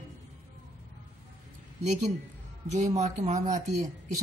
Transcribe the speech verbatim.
लेकिन जो ये मार्क के वहाँ में आती है